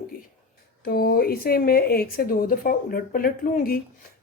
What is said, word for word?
तो इसे मैं एक से दो दफ़ा उलट पलट लूँगी